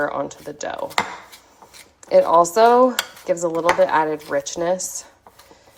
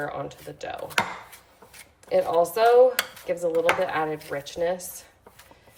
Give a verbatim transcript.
onto the dough. It also gives a little bit added richness